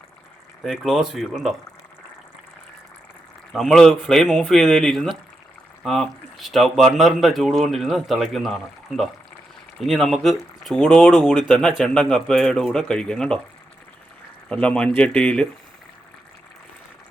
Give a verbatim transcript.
Close view കണ്ടോ. നമ്മൾ flame off ചെയ്തതിലിരുന്ന് ആ സ്റ്റൗ ബർണറിൻ്റെ ചൂടുകൊണ്ടിരുന്ന് തിളയ്ക്കുന്നതാണ് കണ്ടോ. ഇനി നമുക്ക് ചൂടോടുകൂടി തന്നെ ചെണ്ടൻ കപ്പയുടെ കൂടെ കഴിക്കാം കണ്ടോ. നല്ല മൺചട്ടിയിൽ